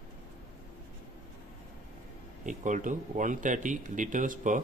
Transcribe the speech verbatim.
equal to one hundred thirty liters per